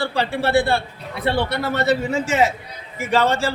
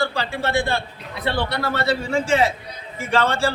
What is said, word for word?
पाठिंबा देतात अशा लोकांना माझी विनंती आहे की गावातल्या